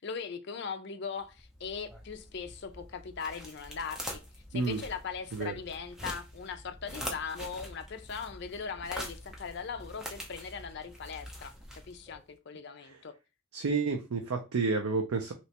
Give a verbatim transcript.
lo vedi come un obbligo e più spesso può capitare di non andarci. Se invece mm, la palestra diventa una sorta di svago, una persona non vede l'ora magari di staccare dal lavoro per prendere ad andare in palestra. Capisci anche il collegamento? Sì, infatti avevo pensato,